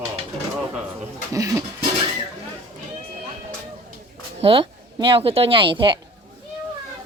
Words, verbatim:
เฮ้อแมวคือตัวใหญ่แท้